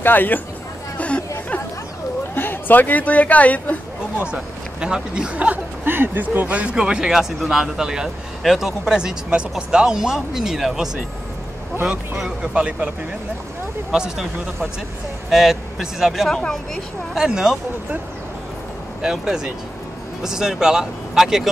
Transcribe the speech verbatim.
Caiu. Só que tu ia cair. Ô moça, é rapidinho. Desculpa, desculpa chegar assim do nada, tá ligado? Eu tô com um presente, mas só posso dar uma menina, você. Foi eu que eu falei pra ela primeiro, né? Nós estão juntas, pode ser? É, precisa abrir a mão. Só pra um bicho? É não, pô. É um presente. Vocês estão indo pra lá? Aqui é